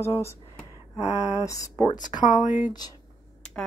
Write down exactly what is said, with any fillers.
Uh, sports college, uh,